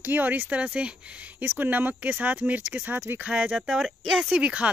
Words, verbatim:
की और इस तरह से इसको नमक के साथ मिर्च के साथ भी खाया जाता है और ऐसे भी खा